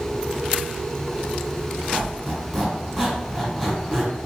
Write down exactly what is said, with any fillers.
(no speech)